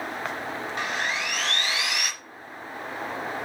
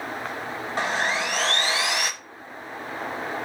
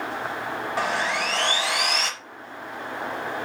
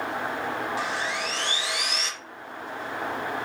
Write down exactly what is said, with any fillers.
(no speech)